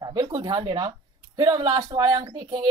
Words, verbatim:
सकता है। बिल्कुल ध्यान देना। फिर हम लास्ट वाले अंक देखेंगे।